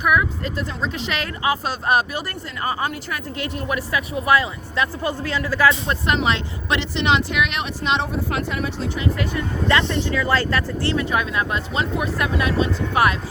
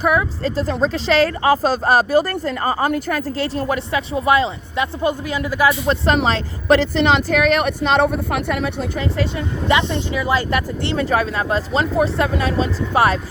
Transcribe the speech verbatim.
curbs. It doesn't ricochet off of uh, buildings, and uh, Omnitrans engaging in what is sexual violence. That's supposed to be under the guise of what's sunlight, but it's in Ontario. It's not over the Fontana Metrolink train station. That's engineered light. That's a demon driving that bus. one four seven nine one two five.